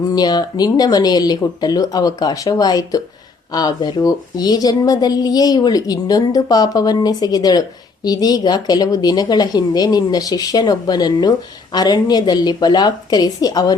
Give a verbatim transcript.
ಪುಣ್ಯ ನಿನ್ನ ಮನೆಯಲ್ಲಿ ಹುಟ್ಟಲು ಅವಕಾಶವಾಯಿತು. ಆದರೂ ಈ ಜನ್ಮದಲ್ಲಿಯೇ ಇವಳು ಇನ್ನೊಂದು ಪಾಪವನ್ನೆಸಗಿದಳು. ಇದೀಗ ಕೆಲವು ದಿನಗಳ ಹಿಂದೆ ನಿನ್ನ ಶಿಷ್ಯನೊಬ್ಬನನ್ನು ಅರಣ್ಯದಲ್ಲಿ ಬಲಾತ್ಕರಿಸಿ ಅವನ